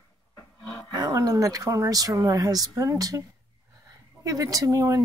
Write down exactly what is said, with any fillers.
That one in the corner's for my husband. Give it to me when